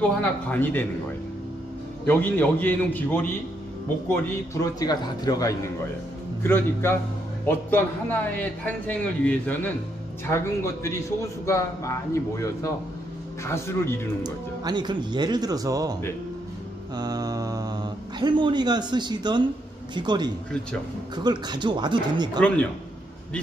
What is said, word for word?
또 하나 관이 되는 거예요. 여기는 여기에는 귀걸이, 목걸이, 브로치가 다 들어가 있는 거예요. 그러니까 어떤 하나의 탄생을 위해서는 작은 것들이 소수가 많이 모여서 다수를 이루는 거죠. 아니 그럼 예를 들어서 네. 어, 할머니가 쓰시던 귀걸이, 그렇죠. 그걸 가져와도 됩니까? 그럼요.